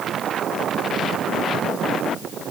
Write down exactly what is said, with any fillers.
(no speech)